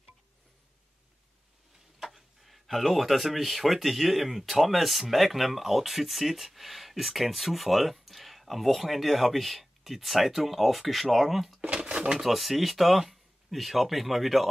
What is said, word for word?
Hallo, dass ihr mich heute hier im Thomas Magnum Outfit seht, ist kein Zufall. Am Wochenende habe ich die Zeitung aufgeschlagen und was sehe ich da? Ich habe mich mal wieder